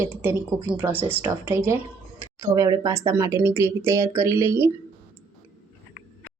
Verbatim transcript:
જેથી તેની cooking process stop થઈ જાય। તો હવે આપણે પાસ્તા માટેની ગ્રેવી તૈયાર કરી લઈએ।